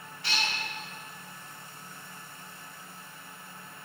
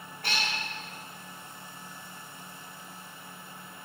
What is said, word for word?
(no speech)